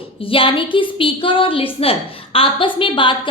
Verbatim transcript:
यानी कि स्पीकर और लिसनर आपस में बात